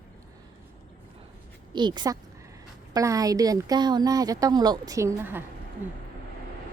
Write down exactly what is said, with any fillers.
อีกสักปลายเดือนเก้าน่าจะต้องโละทิ้งนะคะ